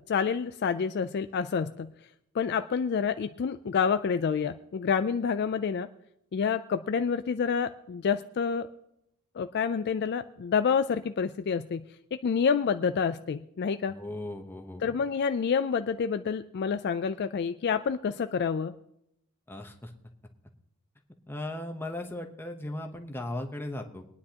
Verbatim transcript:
चालेल, साजेसं असेल असं असतं. पण आपण जरा इथून गावाकडे जाऊया. ग्रामीण भागामध्ये ना, या कपड्यांवरती जरा जास्त अ, काय म्हणता येईल त्याला दबावासारखी परिस्थिती असते. एक नियमबद्धता असते, नाही का? हो, हो, हो, तर हो. मग ह्या नियमबद्धतेबद्दल मला सांगाल का काही, की आपण कसं करावं? अ, अ, मला असं वाटतं जेव्हा आपण गावाकडे जातो